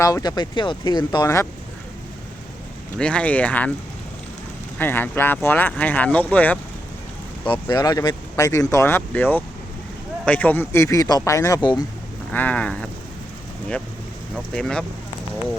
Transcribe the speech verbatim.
เราจะไปเที่ยวที่อื่นต่อนะครับวันนี้ให้อาหารให้อาหารปลาพอละให้อาหารนกด้วยครับต่อเดี๋ยวเราจะไปไปตื่นต่อนะครับเดี๋ยวไปชม อี พี ต่อไปนะครับผมอ่าครับนี่ครับนกเต็มนะครับโอ้